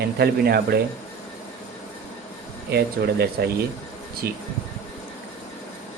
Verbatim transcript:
એન્થાલ્પીને આપણે એચ વડે દર્શાવીએ છીએ.